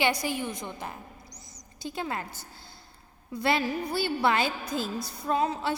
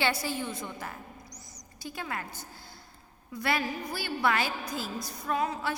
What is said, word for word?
कैसे यूज़ होता है, ठीक है maths. When we bye things from a